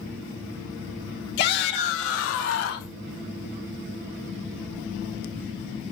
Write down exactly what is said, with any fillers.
(no speech)